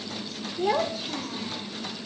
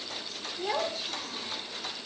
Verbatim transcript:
Yoga.